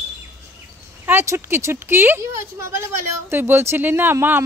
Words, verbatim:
হ্যাঁ ছুটকি ছুটকি কি হচ্ছে মা বলো বলো তুই বলছিলি না মা